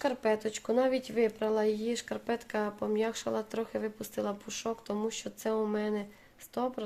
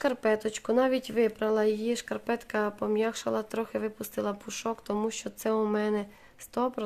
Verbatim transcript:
шкарпеточку. Навіть випрала її, шкарпетка пом'якшала, трохи випустила пушок, тому що це у мене сто відсотків